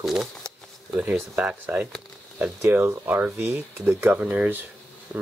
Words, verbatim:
Cool. And then here's the back side. Have Daryl's R V, the governor's